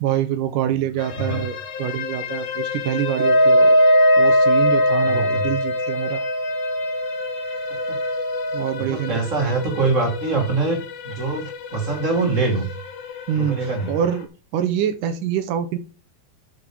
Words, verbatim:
भाई फिर वो गाड़ी लेके आता है, गाड़ी में जाता है, उसकी पहली गाड़ी होती है वो वो सीन जो था ना भाई, दिल जीत लिया मेरा। बहुत बढ़िया मतलब सीन था। पैसा है तो कोई बात नहीं, अपने जो पसंद है वो ले लो, रुकने का हम्म नहीं। और और ये ऐसी ये साउथ